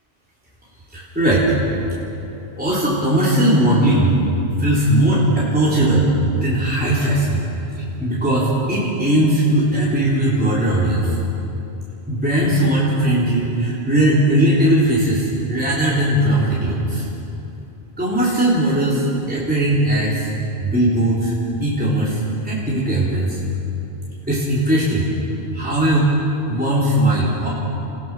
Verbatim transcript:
Right. Also, commercial modeling feels more approachable than high fashion because it aims to appeal to a broader audience. Brands want friendly, re- relatable faces rather than dramatic looks. Commercial models appear in ads, billboards, e-commerce, and T V campaigns. It's interesting how a warm smile